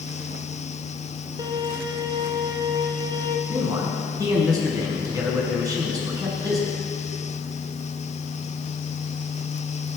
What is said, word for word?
Meanwhile, he and Mister Damon, together with their machinist, were kept busy.